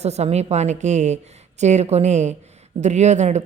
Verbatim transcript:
సమీపానికి చేరుకొని దుర్యోధనుడు